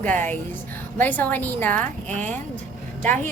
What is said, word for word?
Guys, umalis ako kanina and dahil